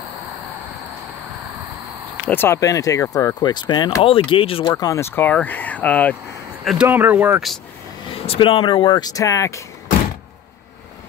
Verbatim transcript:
Let's hop in and take her for a quick spin. All the gauges work on this car. Uh, odometer works, speedometer works, tach,